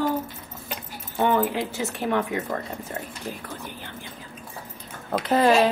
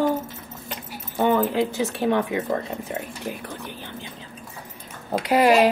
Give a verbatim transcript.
Oh, it just came off your fork. I'm sorry. There you go. Yum, yum, yum. Okay.